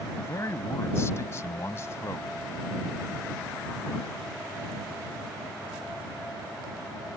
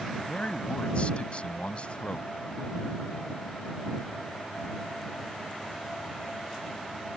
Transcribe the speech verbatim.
The very word sticks in one's throat.